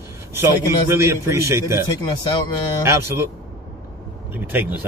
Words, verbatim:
So taking we us, really they, appreciate they, they that. They be taking us out, man. Absolutely. They be taking us out.